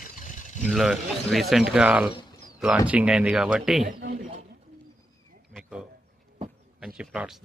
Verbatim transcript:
ఇందులో రీసెంట్గా లాంచింగ్ అయింది కాబట్టి మీకు మంచి ప్లాట్స్